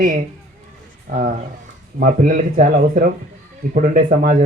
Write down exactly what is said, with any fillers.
మా పిల్లలకి చాలా అవసరం ఇప్పుడుండే సమాజం.